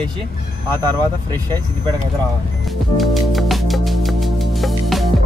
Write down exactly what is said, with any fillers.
చేసి ఆ తర్వాత ఫ్రెష్ అయ్యి సిద్దిపేటకి అయితే రావాలి.